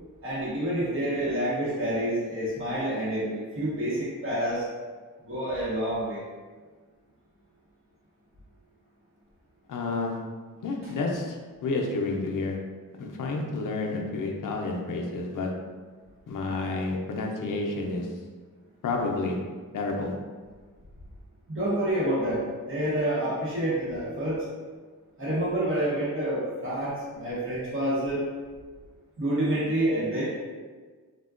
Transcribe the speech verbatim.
And even if their language varies, a smile and a few basic paras go a long way. Um, yeah, that's reassuring to hear. I'm trying to learn a few Italian phrases, but my pronunciation is probably terrible. Don't worry about that. They uh, appreciate the efforts. I remember when I went to France, my French was uh, rudimentary at best.